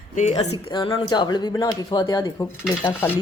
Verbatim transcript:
ਤੇ ਅਸੀਂ ਉਹਨਾਂ ਨੂੰ ਚਾਵਲ ਵੀ ਬਣਾ ਕੇ ਖਵਾਤੇ। ਆ ਦੇਖੋ ਪਲੇਟਾਂ ਖਾਲੀ